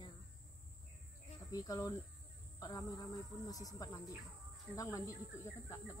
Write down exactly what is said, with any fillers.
Ya. Tapi kalau rame-rame pun masih sempat mandi. Tentang mandi gitu ya kan, tak